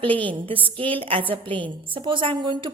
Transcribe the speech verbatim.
plane, this scale as a plane. Suppose I am going to